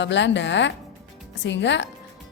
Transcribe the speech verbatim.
Belanda, sehingga